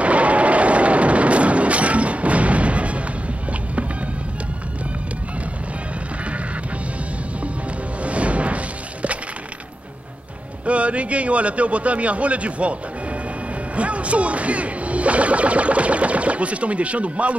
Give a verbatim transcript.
Uh, ninguém olha até eu botar minha rolha de volta. Eu sou aqui! Vocês estão me deixando maluco.